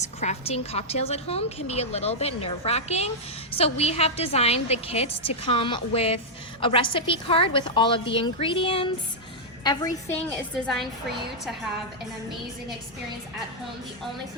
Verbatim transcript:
Crafting cocktails at home can be a little bit nerve-wracking, so we have designed the kits to come with a recipe card with all of the ingredients. Everything is designed for you to have an amazing experience at home. The only thing